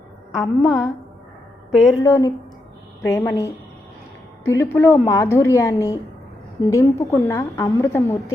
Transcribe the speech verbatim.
అమ్మ పేరులోని ప్రేమని, పిలుపులో మాధుర్యాన్ని నింపుకున్న అమృతమూర్తి